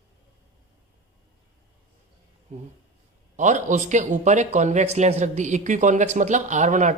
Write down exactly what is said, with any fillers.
और उसके ऊपर एक कॉन्वेक्स लेंस रख दी। इक्वी कॉन्वेक्स मतलब आर वन आर